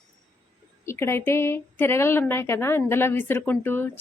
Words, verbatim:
ఇక్కడైతే తిరగళ్ళు ఉన్నాయి కదా, ఇందులో విసురుకుంటూ